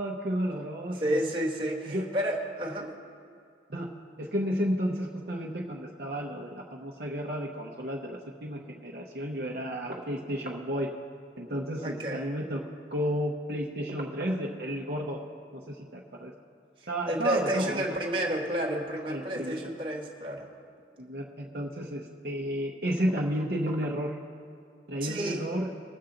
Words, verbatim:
Ah, qué doloroso. Sí, sí, sí. Yo Pero ajá. no, es que en ese entonces, justamente cuando estaba lo de la famosa guerra de consolas de la séptima generación, yo era PlayStation Boy. Entonces, este, a mí Okey. me tocó PlayStation tres, de el gordo, no sé si te acuerdas. Estaba El estaba estaba PlayStation, el bonito, primero, claro, el primer el primero. PlayStation tres, claro. Primer entonces, este, ese también tenía un error, traía un Sí. error